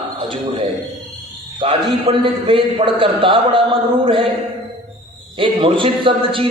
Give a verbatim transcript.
हजूर है। काजी पंडित वेद पढ़कर ता बड़ा मगरूर है। एक मुर्शिद शब्द चीज